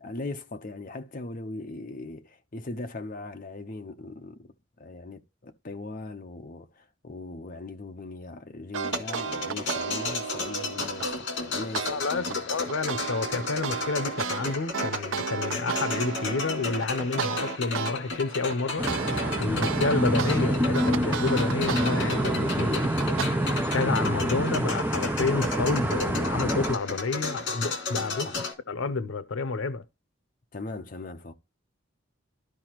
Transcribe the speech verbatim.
لا يسقط يعني، حتى ولو ي- يتدافع مع لاعبين يعني طوال و- ويعني ذو بنية جيدة ويدفعونه، فإنه لا يسقط لا لا يسقط لا يعني. يسقط اه فعلا. هو كان فعلا المشكله دي كانت عنده. كان كان احد العيوب الكبيره واللي عانى منها اصلا لما راح تشيلسي اول مره، المشكله البدنيه. لا المشكله البدنيه محتاج على المدافع حرفيا صعود، عمل كتله عضليه بقى بص على الارض بطريقه مرعبه. تمام تمام فوق.